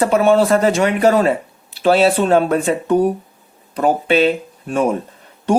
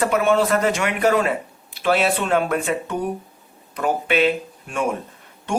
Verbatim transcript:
પરમાણુ સાથે જોઈન્ટ કરું ને તો અહીંયા શું નામ બનશે? Two propanol. ટુ